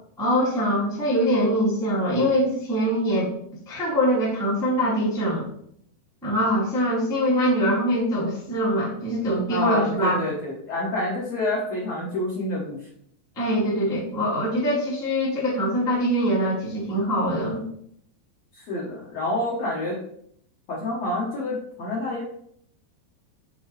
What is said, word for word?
哦，我想好像有点印象了，因为之前演看过那个唐山大地震，然后好像是因为他女儿后面走失了嘛，就是走丢了，啊，是吧？对对对，啊，反正这是个非常揪心的故事。哎，对对对，我我觉得其实这个唐山大地震演的其实挺好的。是的，然后我感觉好像好像这个唐山大爷